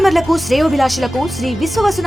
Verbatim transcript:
శ్రేయోభిలాషులకు Shri Vishwavasu